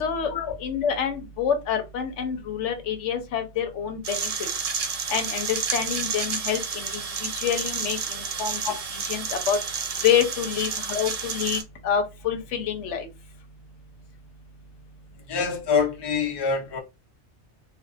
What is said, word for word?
So, in the end, both urban and rural areas have their own benefits, and understanding them help individually make informed decisions about where to live, how to lead a fulfilling life. Yes, totally. You're